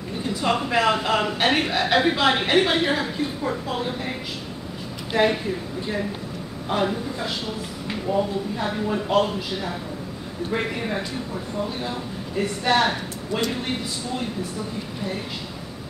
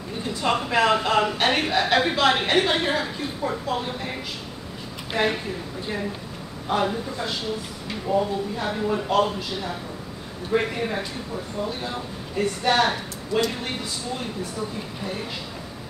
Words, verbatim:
We can talk about um, any everybody. Anybody here have a Q portfolio page? Thank you. Again, uh, new professionals, you all will be having one. All of them should have one. The great thing about Q portfolio is that when you leave the school, you can still keep the page.